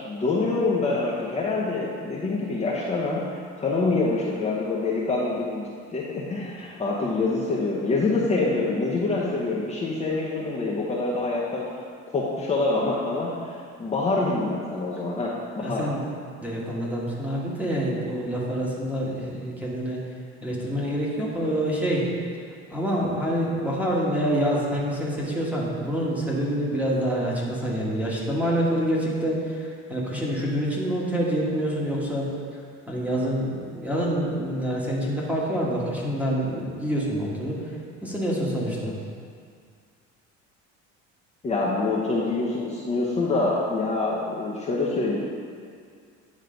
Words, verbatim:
Donuyorum ben artık. Herhalde dediğim gibi yaşlanan kanım uyarmıştır. Yani o delikanlı gibi ciddi. Artık yazı seviyorum. Yazı da sevmiyorum. Mecburen seviyorum. Bir şeyi sevmek zorundayım. O kadar da hayattan kopmuş olamam ama, ama bahar diyeyim ben sana o zaman. Ha, Ya bahar. sen delikanlı adamsın abi de yani bu laf arasında e, kendini eleştirmene gerek yok. Ee, şey ama hani bahar veya yaz hangisini seçiyorsan bunun sebebini biraz daha açıklasan yani yaşlama alakalı gerçekten hani kışın üşüdüğün için mi onu tercih etmiyorsun yoksa hani yazın yazın yani senin için de farkı var da kışından giyiyorsun montunu ısınıyorsun sonuçta. Ya montunu giyiyorsun, ısınıyorsun da ya şöyle söyleyeyim.